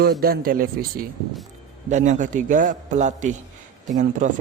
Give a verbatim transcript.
dan televisi. Dan yang ketiga, pelatih dengan profil